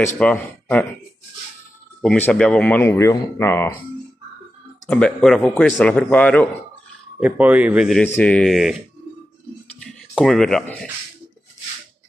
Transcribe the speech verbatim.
Vespa? Eh. O mi sabbiava un manubrio? No. Vabbè, ora con questa la preparo e poi vedrete come verrà.